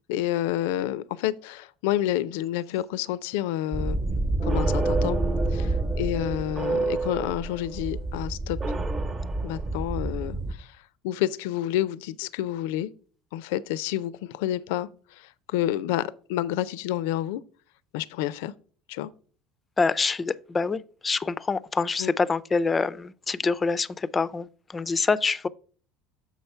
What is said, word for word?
Et heu, en fait, moi, il me l'a il me l'a fait ressentir, heu, pendant un certain temps et heu et quand un jour j'ai dit: «Ah stop, maintenant, heu, vous faites ce que vous voulez, vous dites ce que vous voulez. En fait, si vous comprenez pas que, bah, ma gratitude envers vous, bah, je peux rien faire», tu vois? Bah, je suis d bah, oui, je comprends. Enfin, je sais Mmh. pas dans quel, hem, type de relation tes parents t'ont dit ça, tu vois?